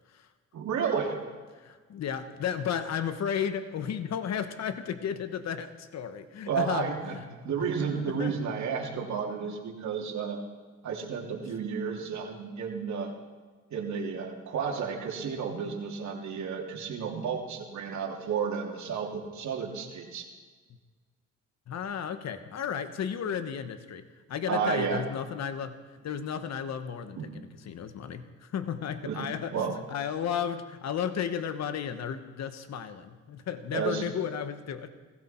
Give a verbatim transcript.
Really? Yeah, that, but I'm afraid we don't have time to get into that story. Well, I, the reason the reason I ask about it is because uh, I spent a few years uh, in uh, in the uh, quasi casino business on the uh, casino boats that ran out of Florida and the south and southern states. Ah, okay, all right. So you were in the industry. I got to tell uh, you, yeah. there's nothing I love. There was nothing I love more than taking a casino's money. I, I, well, I loved, I loved taking their money, and they're just smiling. Never yes. knew what I was doing.